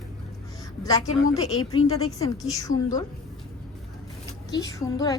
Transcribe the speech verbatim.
ব্ল্যাকের মধ্যে এই প্রিন্টটা দেখছেন কি সুন্দর, কি সুন্দর